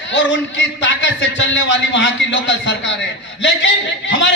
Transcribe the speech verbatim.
और उनकी ताकत से चलने वाली वहां की लोकल सरकार है। लेकिन हमारे